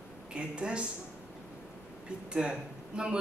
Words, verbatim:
Geht das? Bitte.